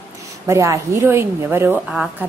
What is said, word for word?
మరి ఆ హీరోయిన్ ఎవరో ఆ కథ